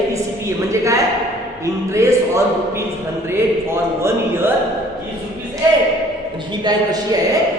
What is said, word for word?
ECB म्हणजे काय, interest on rupees hundred for one year is rupees eight. म्हणजे ही bank कशी आहे,